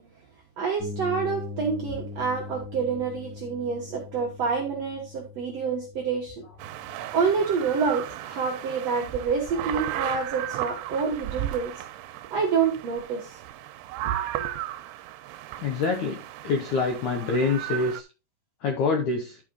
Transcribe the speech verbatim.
I started off thinking I'm a culinary genius after five minutes of video inspiration, only to realize halfway that the recipe has its uh, own hidden rules I don't notice. Exactly. It's like my brain says, I got this,